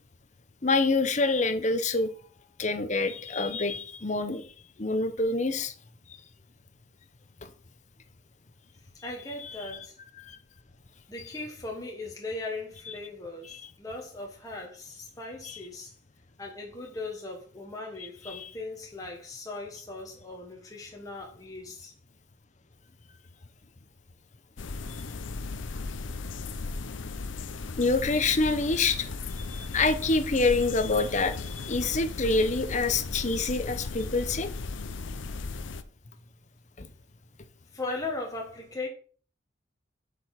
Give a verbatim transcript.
My usual lentil soup can get a bit mon- monotonous. I get that. The key for me is layering flavors, lots of herbs, spices, and a good dose of umami from things like soy sauce or nutritional yeast. Nutritional yeast? I keep hearing about that. Is it really as cheesy as people say? For a lot of applications,